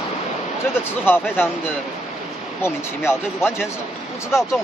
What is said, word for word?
这个执法非常的莫名其妙，这个完全是不知道重